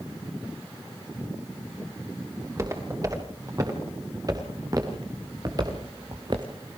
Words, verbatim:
(no speech)